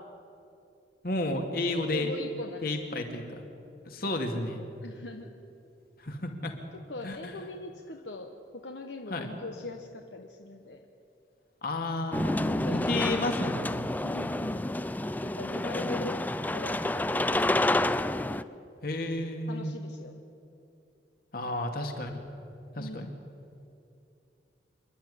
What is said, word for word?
もう英語で手一杯というか、そうですね。結構英語身につくと他の言語をはい。勉強しやすかったりするんで。あー、似てますね。へ楽しいですよ。え。ああ、確かに。確かに。うん。